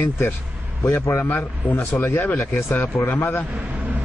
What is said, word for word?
Enter. Voy a programar una sola llave, la que ya estaba programada.